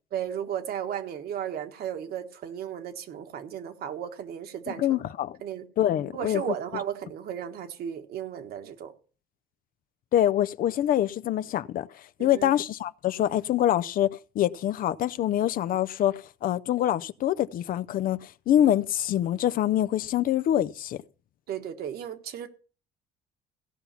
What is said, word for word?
对，如果在外面幼儿园，它有一个纯英文的启蒙环境的话，我肯定是赞成的，更好。肯定。对，如果我也是我的话，会觉得我肯定会让他去英文的这种。对，我我现在也是这么想的，因为当嗯时想着说，哎，中国老师也挺好，但是我没有想到说，呃，中国老师多的地方，可能英文启蒙这方面会相对弱一些。对对对，因为其实